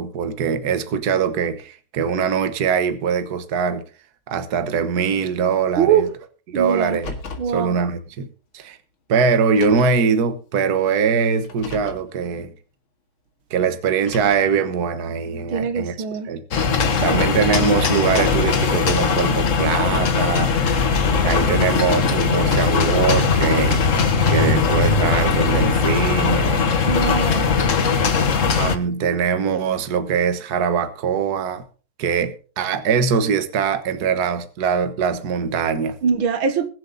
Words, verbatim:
porque he escuchado que, que una noche ahí puede costar hasta tres mil dólares, dólares solo una Wow. noche. Pero yo no he ido, pero he escuchado que, que la experiencia es bien buena ahí en, Tiene que en ese ser. hotel. También tenemos lugares turísticos como Puerto Plata, ahí tenemos Ocean World, que, que puede estar con delfines. Am, tenemos lo que es Jarabacoa, que ah, eso sí está entre las, la- las montañas. Ya, eso